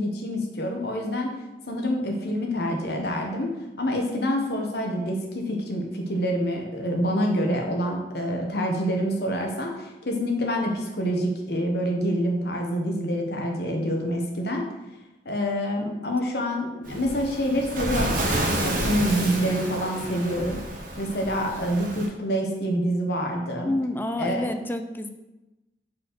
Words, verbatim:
geçeyim istiyorum. O yüzden sanırım e, filmi tercih ederdim. Ama eskiden sorsaydın, eski fikrim, fikirlerimi, e, bana göre olan e, tercihlerimi sorarsan kesinlikle ben de psikolojik e, böyle gerilim tarzı dizileri tercih ediyordum eskiden. E, ama şu an mesela şeyleri seviyorum. Dizileri falan seviyorum. Mesela e, The Good Place diye bir dizi vardı. Hmm, aa, E, evet çok güzel.